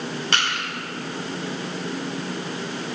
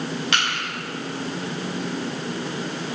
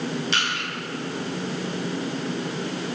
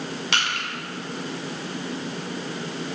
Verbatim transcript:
(no speech)